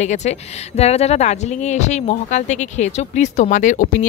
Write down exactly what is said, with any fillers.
লেগেছে। যারা যারা দার্জিলিংয়ে এসে এই মহাকাল থেকে খেয়েছো প্লিজ তোমাদের ওপিনিয়ন